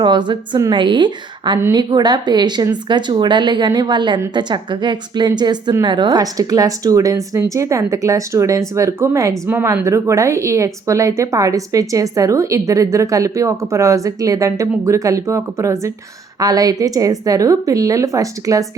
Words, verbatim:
Projects ఉన్నాయి. అన్నీ కూడా పేషెన్స్గా చూడాలి. కానీ వాళ్ళు ఎంత చక్కగా ఎక్స్ప్లెయిన్ చేస్తున్నారో. ఫస్ట్ క్లాస్ స్టూడెంట్స్ నుంచి టెన్త్ క్లాస్ స్టూడెంట్స్ వరకు మ్యాక్సిమం అందరూ కూడా ఈ ఎక్స్పోలో అయితే పార్టిసిపేట్ చేస్తారు. ఇద్దరిద్దరు కలిపి ఒక ప్రాజెక్ట్ లేదంటే ముగ్గురు కలిపి ఒక ప్రాజెక్ట్ అలా అయితే చేస్తారు. పిల్లలు ఫస్ట్ క్లాస్కి